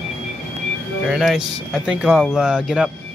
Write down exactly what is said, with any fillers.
Very nice. I think I'll uh, get up